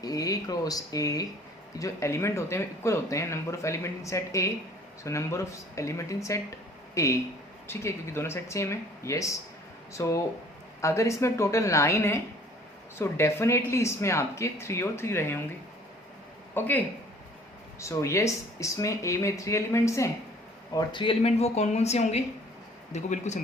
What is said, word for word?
ए cross ए जो element होते हैं इक्वल होते हैं number of element in set A, so number of element in set ए, ठीक है, क्योंकि दोनों सेट सेम है, यस। सो अगर इसमें टोटल नाइन है सो डेफिनेटली इसमें आपके थ्री और थ्री रहे होंगे, ओके। सो यस, इसमें ए में थ्री एलिमेंट्स हैं और थ्री एलिमेंट वो कौन कौन से होंगे, देखो बिल्कुल